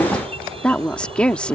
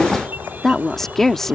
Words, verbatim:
That was scarcely